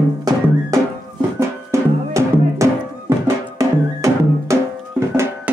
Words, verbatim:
(no speech)